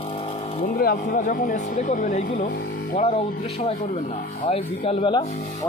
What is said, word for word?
বন্ধুরা আপনারা যখন স্প্রে করবেন এইগুলো করার রৌদ্রের সময় করবেন না, হয় বিকালবেলা